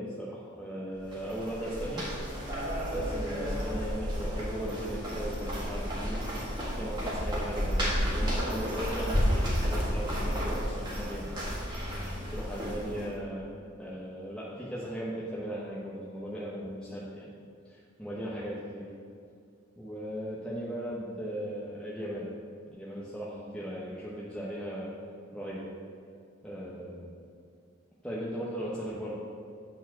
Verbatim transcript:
أول واحدة أستنى لا في كذا حاجة ممكن تعملها هناك برضه، الموضوع بيبقى مسهل يعني، ومليان حاجات كتير. وتاني بلد آه، اليابان. اليابان الصراحة خطيرة يعني، بشوف فيديوز عليها رهيبة. آه، طيب انت برضه لو تسافر بره